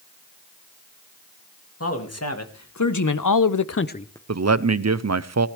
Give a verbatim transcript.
Following Sabbath, clergymen all over the country. But let me give my fault.